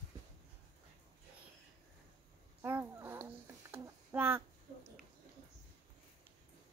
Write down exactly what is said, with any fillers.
Rock.